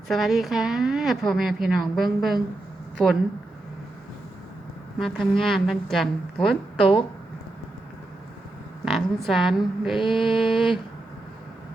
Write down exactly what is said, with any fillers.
สวัสดีค่ะพ่อแม่พี่น้องเบิ้งเบิ้งฝนมาทำงานวันจันทร์ฝนตกน่าสงสารเด้